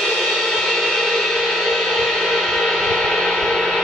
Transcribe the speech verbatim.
(no speech)